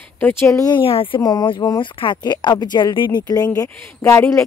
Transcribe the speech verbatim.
तो चलिए यहाँ से मोमोज वोमोज खा के अब जल्दी निकलेंगे। गाड़ी ले